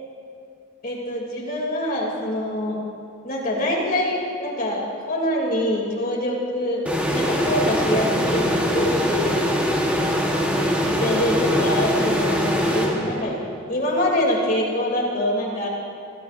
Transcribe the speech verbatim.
えっと、自分は、その、なんか大体、なんかコナンに協力、なんか評価しやすいっていう前例とかあるんですが、なんか今までの傾向だと、なんか